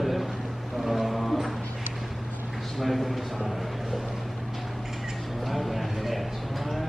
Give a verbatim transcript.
Uh, slide from the side. Slide, round it out. Slide.